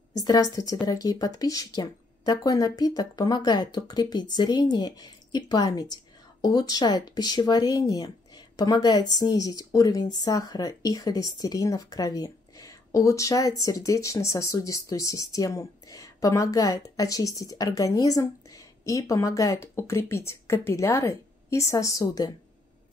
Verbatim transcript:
Здравствуйте, дорогие подписчики! Такой напиток помогает укрепить зрение и память, улучшает пищеварение, помогает снизить уровень сахара и холестерина в крови, улучшает сердечно-сосудистую систему, помогает очистить организм и помогает укрепить капилляры и сосуды.